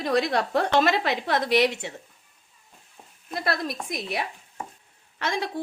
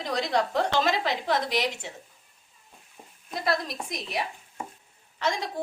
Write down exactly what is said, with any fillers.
ഒരു കപ്പ് തുമരപ്പരിപ്പ് അത് വേവിച്ചത്. എന്നിട്ട് അത് മിക്സ് ചെയ്യുക. അതിൻ്റെ